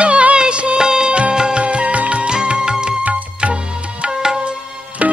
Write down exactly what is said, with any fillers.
(no speech)